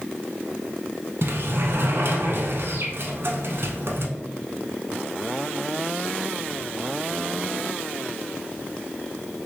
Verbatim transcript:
(no speech)